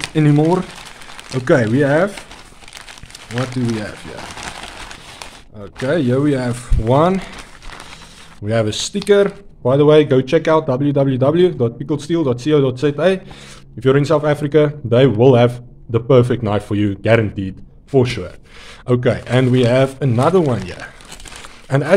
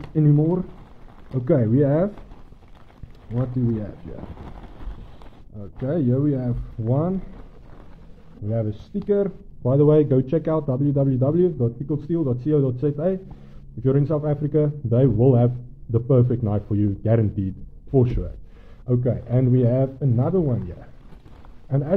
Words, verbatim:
anymore. Okay, we have... What do we have here? Okay, here we have one. We have a sticker. By the way, go check out w w w dot pickled steel dot co dot z a. If you're in South Africa, they will have the perfect knife for you, guaranteed, for sure. Okay, and we have another one here. And